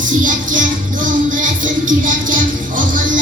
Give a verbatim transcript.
Yaşayarken, doğum bırakın girerken, oğullar